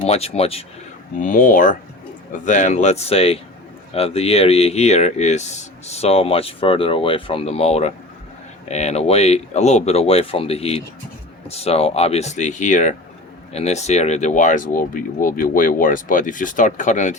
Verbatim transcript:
much much more than, let's say, uh, the area here is so much further away from the motor and away a little bit away from the heat. So obviously here in this area the wires will be will be way worse. But if you start cutting it